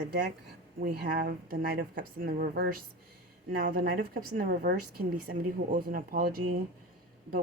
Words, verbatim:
The deck, we have the Knight of Cups in the reverse. Now, the Knight of Cups in the reverse can be somebody who owes an apology, but